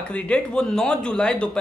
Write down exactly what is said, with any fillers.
credit वो नौ जुलाई दोपहर